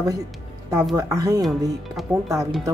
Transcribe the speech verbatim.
tava arranhando e apontava. Então